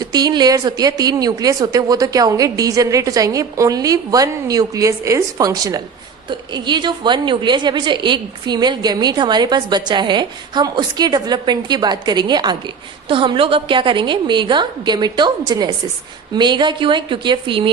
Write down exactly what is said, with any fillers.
जो तीन लेयर्स होती है, तीन न्यूक्लियस होते हैं, वो तो क्या होंगे, डीजेनरेट हो जाएंगे। Only one nucleus is functional. तो ये जो वन न्यूक्लियस या फिर जो एक फीमेल गैमीट हमारे पास बच्चा है, हम उसके डेवलपमेंट की बात करेंगे आगे। तो हम लोग अब क्या करेंगे, मेगा गैमेटोजेनेसिस। मेगा क्यों है, क्योंकि ये फीमेल